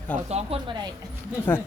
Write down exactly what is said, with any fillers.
เอาสองคนมาได้